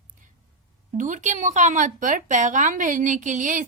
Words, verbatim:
दूर के मुकामात पर पैगाम भेजने के लिए